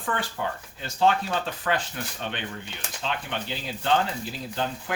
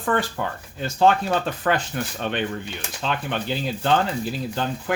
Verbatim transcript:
first part is talking about the freshness of a review. It's talking about getting it done and getting it done quick.